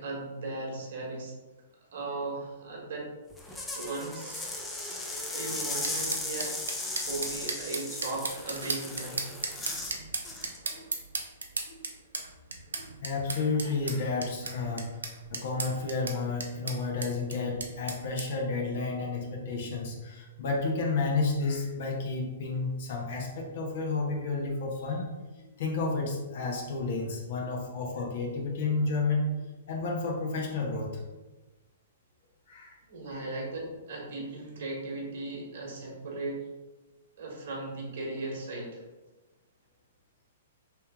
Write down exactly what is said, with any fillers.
uh, there's a risk uh, uh, that once once you see a movie, it stops uh, being fun. Absolutely, that's uh, a common fear among you know advertising can add pressure, deadline, and expectations. But you can manage this by keeping some aspect of your hobby purely for fun. Think of it as two lanes: one of, of for creativity and enjoyment, and one for professional growth. I like that uh, keeping creativity uh, separate uh, from the career side.